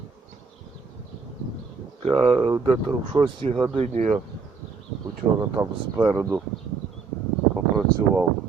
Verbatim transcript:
Де-то в шостій годині я вчора там спереду попрацював.